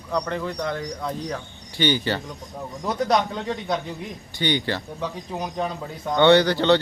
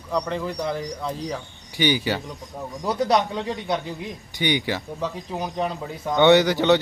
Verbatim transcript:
ਆਪਣੇ ਕੋਈ ਤਾਰੇ ਆਈ ਆ। ਠੀਕ ਆ, ਪੱਕਾ ਹੋਊਗਾ ਦੋ ਤੇ ਦਸ ਕਿਲੋ ਝੋਟੀ ਕਰ ਜੂਗੀ। ਠੀਕ ਆ, ਤੇ ਬਾਕੀ ਚੋਣ ਚਾਣ ਬੜੀ ਸਾਫ਼। ਉਹ ਇਹ ਤੇ ਚਲੋ